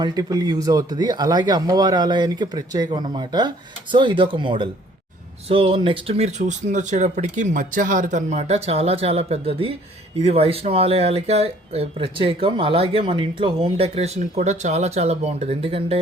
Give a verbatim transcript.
Multiple use అవుతుంది. అలాగే అమ్మవారి ఆలయానికి ప్రత్యేకం అన్నమాట. సో ఇదొక మోడల్. సో నెక్స్ట్ మీరు చూస్తుంది వచ్చేటప్పటికి మత్స్యహారతి అనమాట. చాలా చాలా పెద్దది. ఇది వైష్ణవాలయాలకి ప్రత్యేకం. అలాగే మన ఇంట్లో హోమ్ డెకరేషన్ కూడా చాలా చాలా బాగుంటుంది. ఎందుకంటే